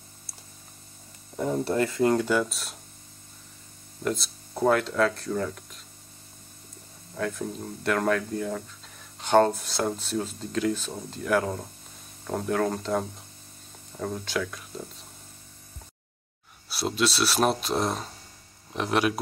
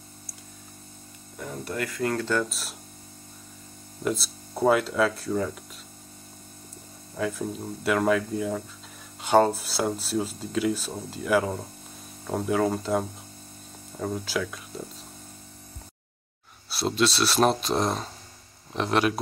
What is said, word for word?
and I think that's that's quite accurate. I think there might be a half Celsius degrees of the error on the room temp. I will check that. So this is not uh, a very good